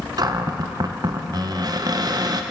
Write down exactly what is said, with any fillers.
(no speech)